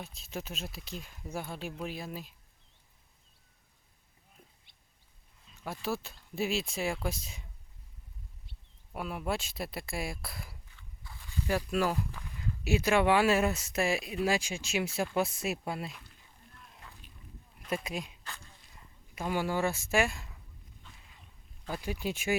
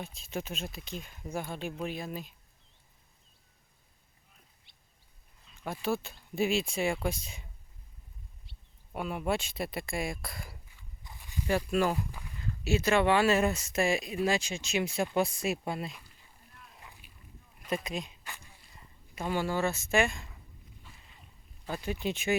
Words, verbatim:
Тут уже такі взагалі бур'яни. А тут, дивіться, якось, воно, бачите, таке як п'ятно. І трава не росте, іначе чимось посипане. Такий. Там воно росте, а тут нічого.